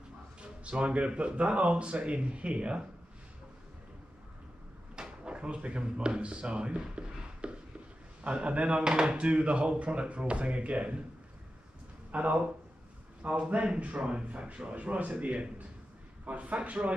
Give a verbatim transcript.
So I'm going to put that answer in here. Cos becomes minus sine. And, and then I'm going to do the whole product rule thing again. And I'll, I'll then try and factorise right at the end. If I factorise